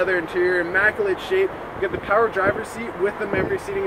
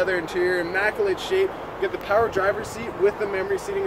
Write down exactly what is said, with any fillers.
Leather interior, immaculate shape. You got the power driver's seat with the memory seating